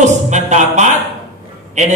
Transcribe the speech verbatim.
mendapat